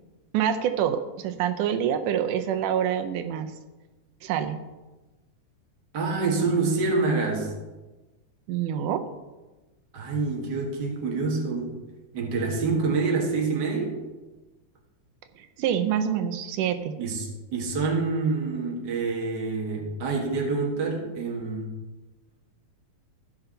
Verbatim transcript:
Más que todo, o sea, están todo el día, pero esa es la hora donde más salen. ¡Ay, son luciérnagas! No, ¡Ay, qué, qué curioso! ¿Entre las cinco y media y las seis y media? sí, más o menos, Y, siete. s- y son... eh, ay, quería preguntar... em,